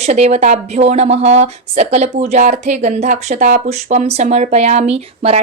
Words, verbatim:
देवताभ्यो नमः. सकल पूजार्थे गंधाक्षता पुष्पम समर्पयामि. मराठी